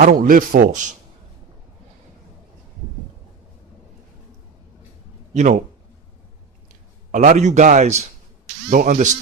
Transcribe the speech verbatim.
I don't live false. You know, a lot of you guys don't understand.